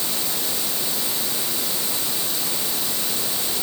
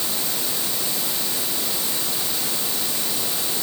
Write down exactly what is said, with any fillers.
(no speech)